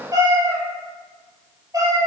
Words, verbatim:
(no speech)